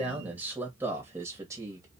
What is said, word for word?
down and slept off his fatigue.